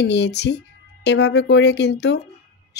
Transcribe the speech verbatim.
নিয়েছি। এভাবে করে কিন্তু